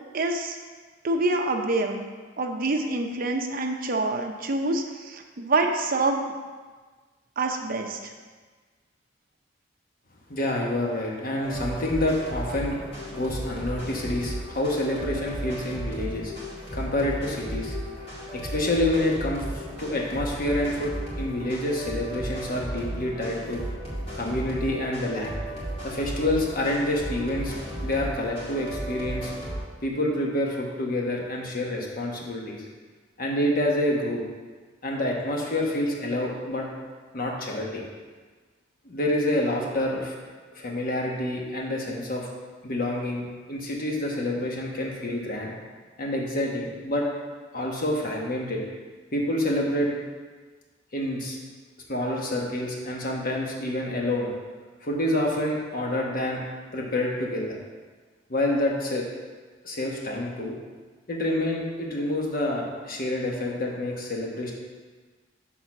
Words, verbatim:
is to be aware of these influence and cho- choose what serve us best. Yeah, you are right. And something that often goes unnoticed is how celebration feels in villages compared to cities. Especially when it comes to atmosphere and food, in villages, celebrations are deeply tied to community and the land. The festivals aren't just events, they are collective experience. People prepare food together and share responsibilities and eat as a group. And the atmosphere feels alive but not chaotic. There is a laughter, f- familiarity, and a sense of belonging. In cities, the celebration can feel grand and exciting, but also fragmented. People celebrate in s- smaller circles and sometimes even alone. Food is often ordered than prepared together. While that sa- saves time too, it remain it removes the shared effect that makes celebration